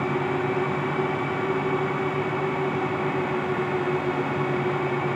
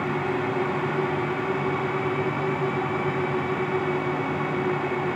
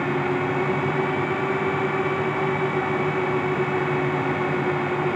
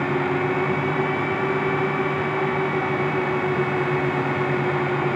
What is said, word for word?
(no speech)